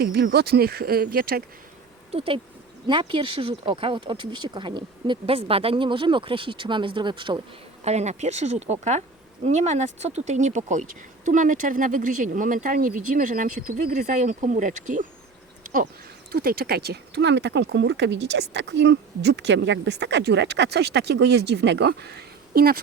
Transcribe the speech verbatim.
tych wilgotnych wieczek. Tutaj na pierwszy rzut oka, oczywiście kochani, my bez badań nie możemy określić, czy mamy zdrowe pszczoły, ale na pierwszy rzut oka nie ma nas co tutaj niepokoić. Tu mamy czerw na wygryzieniu. Momentalnie widzimy, że nam się tu wygryzają komóreczki. O, tutaj czekajcie, tu mamy taką komórkę, widzicie, z takim dzióbkiem, jakby z taka dziureczka, coś takiego jest dziwnego. I na przykład